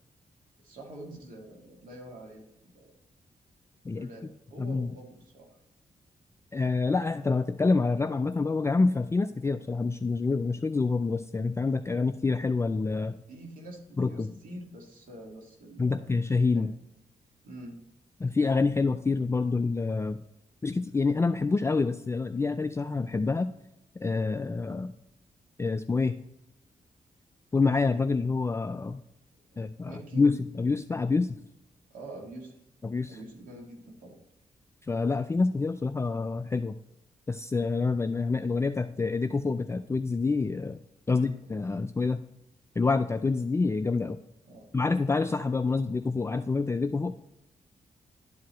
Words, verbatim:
الصراحة ويجز لا يعلى عليه في الراب، هو وبابلو الصراحة. آه لا، انت لو هتتكلم على الراب عامة بقى وجه عام، ففي ناس كتير بصراحة، مش مش مش ويجز وبابلو بس، يعني انت عندك اغاني كتير حلوة في في ناس في ناس لبروتو. كتير، بس بس عندك شاهين، امم في اغاني حلوة كتير برضو ال- مش كتير يعني، انا ما بحبوش قوي، بس ليه اغاني بصراحة انا بحبها. آه آه، اسمه ايه؟ قول معايا الراجل اللي هو آه، ابو مايكي. يوسف، ابو يوسف، لا ابو يوسف، اه ابو يوسف. ابو ابو يوسف. يوسف جامد جدا طبعا. فلا، في ناس كتير بصراحة حلوة. بس آه، انا ب- الاغنية بتاعت ايديكو فوق بتاعت ويجز دي، آه، قصدي آه، اسمه ايه ده؟ الوعد بتاعت ويجز دي جامدة قوي. اه. عارف، انت عارف صح بقى، بمناسبة ايديكو فوق، عارف الاغنية بتاعت ايديكو فوق؟